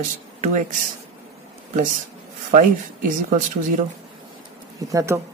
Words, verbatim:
to x plus five is equals to zero, इतना तो